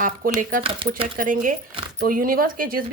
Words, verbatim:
आपको लेकर सब कुछ चेक करेंगे। तो यूनिवर्स के जिस